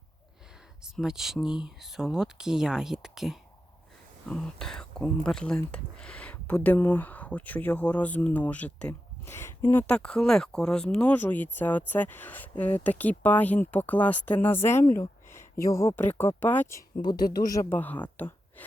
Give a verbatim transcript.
Смачні, солодкі ягідки. От, Кумберленд. Будемо, хочу його розмножити. Він отак легко розмножується. Оце е, такий пагін покласти на землю, його прикопати, буде дуже багато.